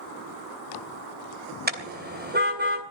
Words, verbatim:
(no speech)